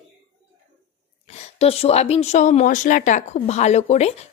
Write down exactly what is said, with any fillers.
তো সোয়াবিন সহ মশলাটা খুব ভালো করে